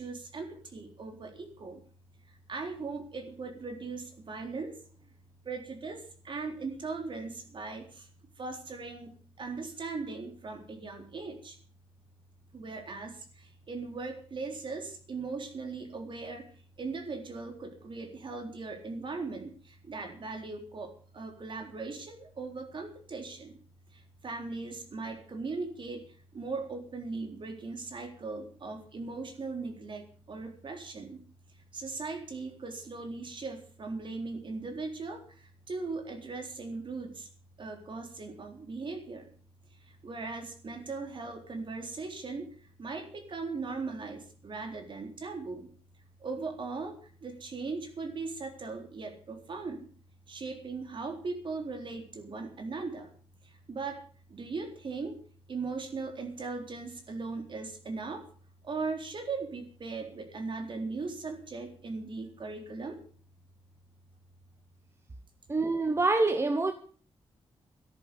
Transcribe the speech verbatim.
choose empathy over ego. I hope it would reduce violence, prejudice, and intolerance by fostering understanding from a young age. Whereas in workplaces, emotionally aware individual could create healthier environment that value co- uh, collaboration over competition. Families might communicate more openly, breaking cycle of emotional neglect or repression. Society could slowly shift from blaming individual to addressing roots uh, causing of behavior, whereas mental health conversation might become normalized rather than taboo. Overall, the change would be subtle yet profound, shaping how people relate to one another. But do you think emotional intelligence alone is enough, or should it be paired with another new subject in the curriculum? Mm, while emo-